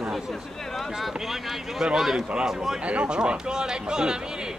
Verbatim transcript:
Però devi impararlo. Eh no, no.